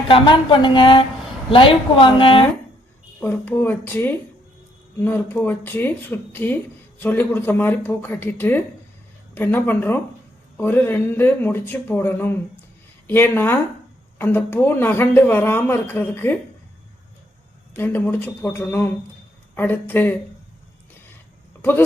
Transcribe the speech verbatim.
Comment பண்ணுங்க, லைவுக்கு வாங்க. ஒரு பூ வச்சு இன்னொரு பூ வச்சு சுற்றி சொல்லி கொடுத்த மாதிரி பூ கட்டிட்டு இப்போ என்ன பண்ணுறோம், ஒரு ரெண்டு முடிச்சு போடணும். ஏன்னா அந்த பூ நகண்டு வராமல் இருக்கிறதுக்கு ரெண்டு முடிச்சு போட்டுடணும். அடுத்து புது